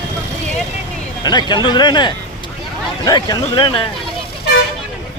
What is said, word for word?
అన్నా కింద వదిలేనే అన్నా కింద వదిలేనే